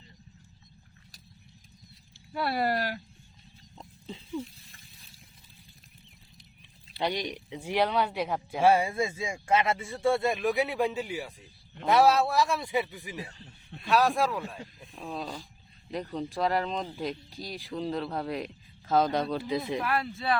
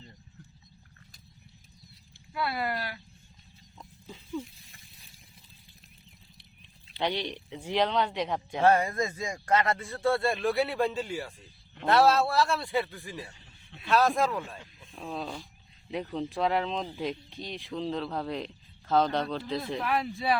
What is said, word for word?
তাই জিয়াল মাছ দেখাচ্ছে হ্যাঁ যে কাটা দিছে তো যে লগেনি বান্ধলি আছে তাও আগামী ছেড়তেছি না খাওয়া ছাড়বো না ও দেখুন চড়ার মধ্যে কি সুন্দর ভাবে খাওয়া দাওয়া করতেছে